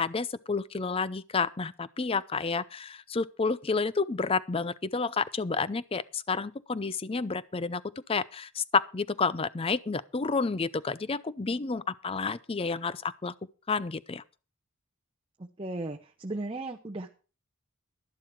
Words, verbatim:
ada sepuluh kilo lagi, Kak. Nah, tapi ya, Kak, ya, sepuluh kilo itu berat banget gitu loh, Kak, cobaannya kayak sekarang tuh kondisinya berat badan aku tuh kayak stuck gitu, Kak, nggak naik, nggak turun gitu, Kak. Jadi aku bingung apalagi ya yang harus aku lakukan gitu ya. Oke, sebenarnya yang udah